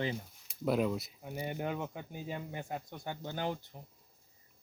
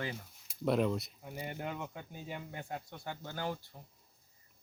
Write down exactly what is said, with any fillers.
એનો બરાબર છે. અને દર વખતની જેમ મેં સાતસો સાત બનાવું જ છું